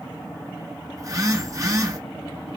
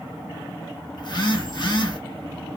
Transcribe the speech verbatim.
(no speech)